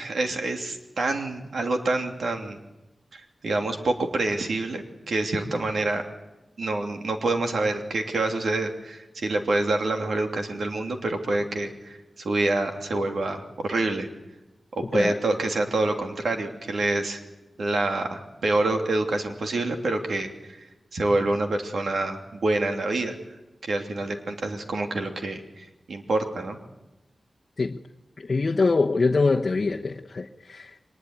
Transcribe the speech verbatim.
Es, es tan, algo tan, tan, digamos, poco predecible que de cierta manera no, no podemos saber qué, qué va a suceder. Si le puedes dar la mejor educación del mundo, pero puede que su vida se vuelva horrible. O puede Ya. to- que sea todo lo contrario, que le des la peor o- educación posible, pero que se vuelva una persona buena en la vida, que al final de cuentas es como que lo que importa, ¿no? Sí, yo tengo, yo tengo una teoría que,